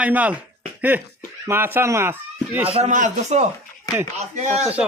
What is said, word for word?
মাল মাছ আর মাছ মাছ আর মাছ দোস্ত